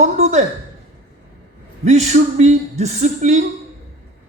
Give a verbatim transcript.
Don't do that. We should be disciplined